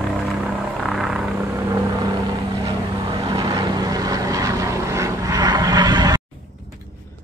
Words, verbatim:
(no speech)